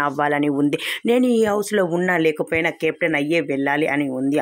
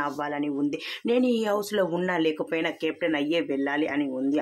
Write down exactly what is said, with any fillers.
అవ్వాలని ఉంది. నేను ఈ హౌస్లో ఉన్నా లేకపోయినా కెప్టెన్ అయ్యే వెళ్ళాలి అని ఉంది.